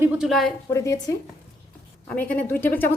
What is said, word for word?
লেবু চুলায় করে দিয়েছি। আমি এখানে দুই টেবিল চামচ